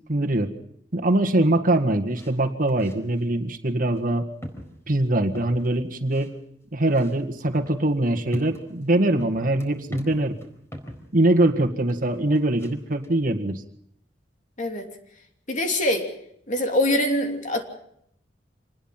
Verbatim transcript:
sindiriyor. Ama şey makarnaydı, işte baklavaydı, ne bileyim işte biraz daha pizzaydı. Hani böyle içinde herhalde sakatat olmayan şeyler denerim ama her hepsini denerim. İnegöl köfte mesela İnegöl'e gidip köfte yiyebilirsin. Evet. Bir de şey mesela o yörenin